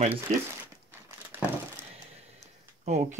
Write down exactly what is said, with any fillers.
Mais esqueci. Ok.